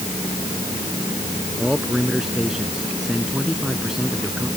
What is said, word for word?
All perimeter stations, send twenty-five percent of your company.